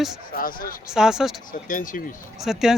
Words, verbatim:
सहासष्ट सत्याऐंशी वीस सत्याऐंशी